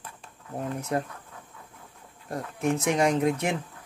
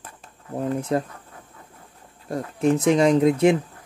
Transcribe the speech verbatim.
Ano ni siya? Uh, fifteen nga ingredient.